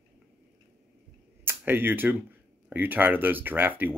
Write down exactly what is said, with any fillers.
Hey YouTube, are you tired of those drafty